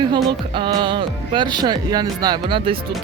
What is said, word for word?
Галок, а перша, я не знаю, вона десь тут